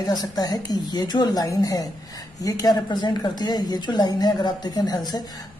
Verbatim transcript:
जा सकता है कि ये जो लाइन है ये क्या रिप्रेजेंट करती है। ये जो लाइन है अगर आप देखें ध्यान से